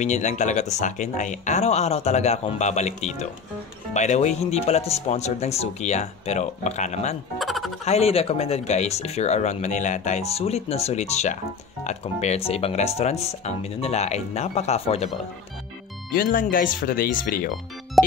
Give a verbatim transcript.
Convenient lang talaga to sa akin ay araw-araw talaga akong babalik dito. By the way, hindi pala to sponsored ng Sukiya, pero baka naman. Highly recommended guys if you're around Manila dahil sulit na sulit siya. At compared sa ibang restaurants, ang menu nila ay napaka-affordable. Yun lang guys for today's video.